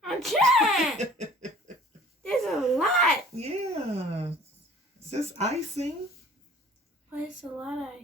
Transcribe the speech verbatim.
I'm trying. There's a lot. Yeah. Is this icing? But it's a lot of